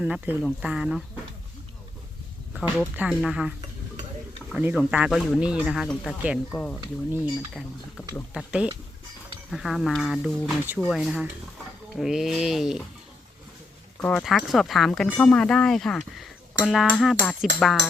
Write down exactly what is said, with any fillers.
นับถือหลวงตาเนาะเคารพท่านนะคะวันนี้หลวงตาก็อยู่นี่นะคะหลวงตาแก่นก็อยู่นี่เหมือนกันกับหลวงตาเต๊ะนะคะมาดูมาช่วยนะคะเฮ้ยก็ทักสอบถามกันเข้ามาได้ค่ะคนละห้าบาทสิบบาท